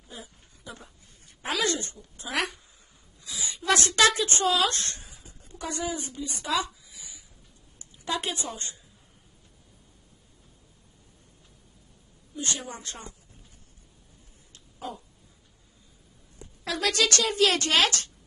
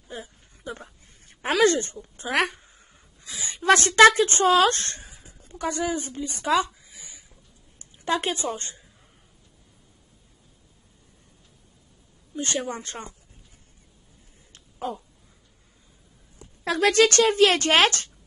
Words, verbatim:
E, dobra. Mamy życzku, co nie? I właśnie takie coś, pokażę z bliska, takie coś mi się włącza. O. Jak będziecie wiedzieć,